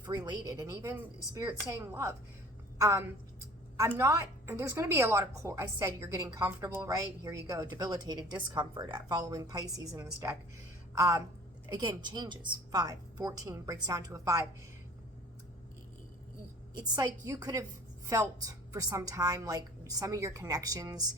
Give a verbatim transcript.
related, and even Spirit saying love. Um, I'm not, and there's going to be a lot of, core, I said you're getting comfortable, right? Here you go, debilitated discomfort at following Pisces in this deck. Um, again, changes, five, fourteen breaks down to a five. It's like you could have felt for some time like some of your connections